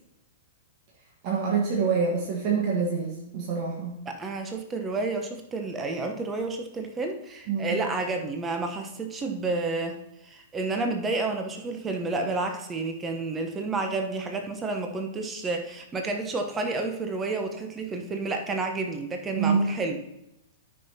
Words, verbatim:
انا ما قريتش رواية، بس الفيلم كان لذيذ بصراحة. انا شفت الروايه وشفت ال... يعني قريت الروايه وشفت الفيلم. آه لا، مم. عجبني. ما ما حسيتش ب ان انا متضايقه وانا بشوف الفيلم. لا بالعكس، يعني كان الفيلم عجبني. حاجات مثلا ما كنتش ما كانتش واضحه لي قوي في الروايه وضحت لي في الفيلم. لا كان عاجبني، ده كان معمول مم. حلو.